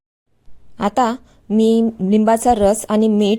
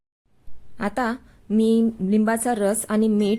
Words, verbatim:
आता मी लिंबाचा रस आणि मीठ